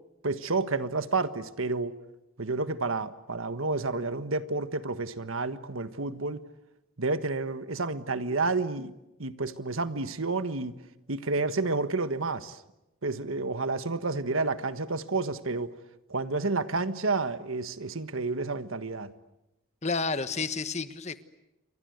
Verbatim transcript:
pues choca en otras partes, pero pues yo creo que para, para uno desarrollar un deporte profesional como el fútbol, debe tener esa mentalidad y, y pues como esa ambición y, y creerse mejor que los demás. Pues eh, ojalá eso no trascendiera de la cancha a otras cosas, pero cuando es en la cancha es, es increíble esa mentalidad. Claro, sí, sí, sí. Incluso